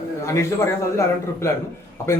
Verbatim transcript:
അന്വേഷിച്ച് പറയാൻ സാധ്യത ആരാണ് ട്രിപ്പിലായിരുന്നു. അപ്പോൾ